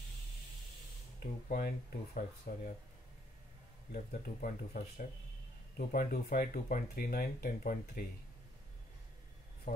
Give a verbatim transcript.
two point two five, sorry, I've left the two point two five step. two point two five, two point three nine, ten point three.